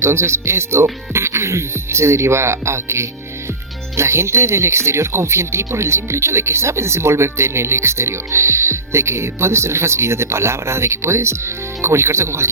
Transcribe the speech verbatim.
Entonces esto se deriva a que la gente del exterior confía en ti por el simple hecho de que sabes desenvolverte en el exterior, de que puedes tener facilidad de palabra, de que puedes comunicarte con cualquier